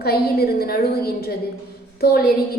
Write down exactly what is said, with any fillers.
கையிலிருந்து நழுவுகின்றது. தோல் எரிகின்றது.